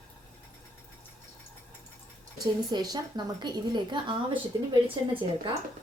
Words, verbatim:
ന് ശേഷം നമുക്ക് ഇതിലേക്ക് ആവശ്യത്തിന് വെളിച്ചെണ്ണ ചേർക്കാം.